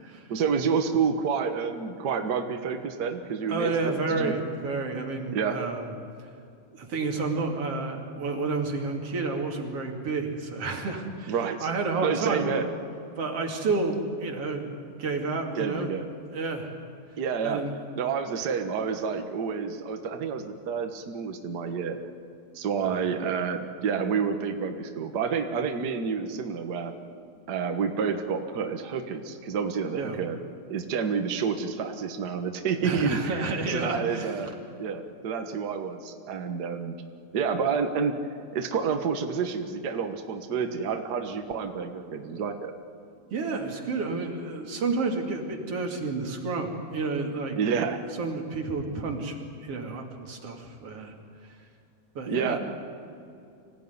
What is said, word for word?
So was your school quite um, quite rugby focused then? Because you were. Oh yeah, very, very. I mean, yeah. Uh, the thing is, I'm not. Uh, when I was a young kid, I wasn't very big. So right. I had a hard no, time, but I still, you know, gave out. You know. Yeah. Yeah, yeah. Um, no, I was the same. I was like always. I was. I think I was the third smallest in my year. So I, uh, yeah, we were a big rugby school. But I think I think me and you were similar, where uh, we both got put as hookers, because obviously the yeah. hooker is generally the shortest, fastest man on the team. So that is, uh, yeah. So that's who I was, and um, yeah. But and, and it's quite an unfortunate position because you get a lot of responsibility. How, how did you find playing hooker? Did you like it? Yeah, it's good. I mean, sometimes it get a bit dirty in the scrum. You know, like yeah. some people punch, you know, up and stuff. Uh, but yeah. yeah.